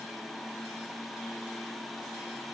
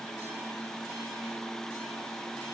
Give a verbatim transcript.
(no speech)